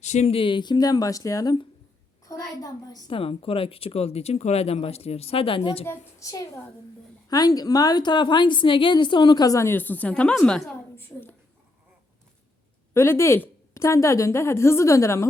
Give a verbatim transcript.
Şimdi kimden başlayalım? Koray'dan başlayalım. Tamam, Koray küçük olduğu için Koray'dan başlıyoruz. Hadi anneciğim. Çevir abim böyle. Hangi, mavi taraf hangisine gelirse onu kazanıyorsun sen, yani tamam mı? Çevir abim şöyle. Öyle değil. Bir tane daha dönder. Hadi hızlı dönder ama.